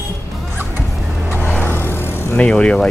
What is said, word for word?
नहीं हो रही है भाई।